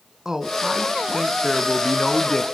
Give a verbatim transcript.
Oh, I think there will be no day.